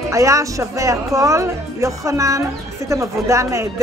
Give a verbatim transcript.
היה שווה הכל. יוחנן, עשיתם עבודה נהדרת.